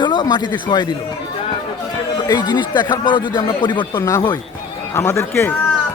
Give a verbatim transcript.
হলো মাটিতে শোয়াই দিল। এই জিনিস দেখার পরও যদি আমরা পরিবর্তন না হই, আমাদেরকে